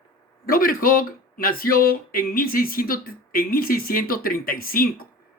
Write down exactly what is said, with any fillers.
Robert Hooke nació en mil seiscientos treinta y cinco